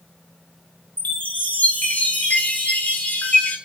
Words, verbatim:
(no speech)